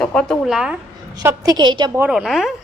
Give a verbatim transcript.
তো কতগুলা? সব থেকে এইটা বড় না?